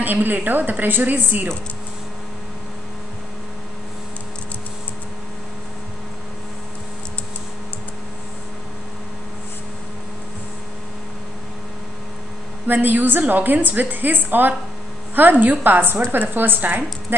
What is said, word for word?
emulator, the pressure is zero. When the user logins with his or her new password for the first time, the